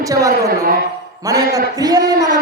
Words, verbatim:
వారిగా ఉన్నాం, మన యొక్క క్రియల్ని మనం